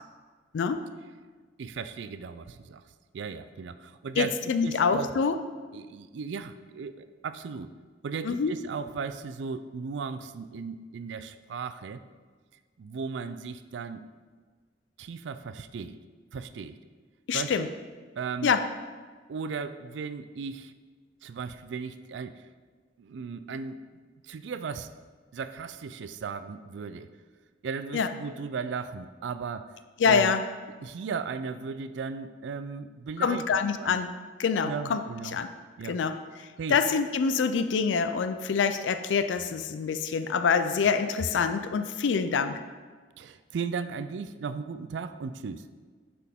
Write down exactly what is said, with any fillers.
Ne? Ich verstehe genau, was du sagst. Ja, ja, genau. Und da Geht's dir gibt nicht es auch auch so? j ja, äh, absolut. Und da gibt es Mhm. auch, weißt du, so Nuancen in in der Sprache, wo man sich dann tiefer versteht versteht. Weißt du? Stimmt. Ähm, Ja. oder wenn ich zum Beispiel, wenn ich ein hm, ein zu dir was Sarkastisches sagen würde, ja, dann wirst du Ja. nur drüber lachen. Aber, Ja, äh, ja. hier einer würde dann, ähm, Kommt gar beleidigen. nicht an. Genau, Ja, kommt nicht genau. an. Ja. Genau. Das Hey sind eben so die Dinge und vielleicht erklärt das es 'n bisschen, aber sehr interessant und vielen Dank. Vielen Dank an dich. Noch 'n guten Tag und tschüss.